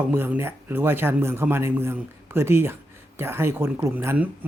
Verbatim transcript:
เมืองเนี่ยหรือว่าชานเมืองเข้ามาในเมืองเพื่อที่จะให้คนกลุ่มนั้น